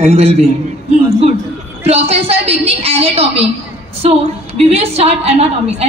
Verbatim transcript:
and well-being. Mm, good. Professor beginning anatomy. So we will start anatomy.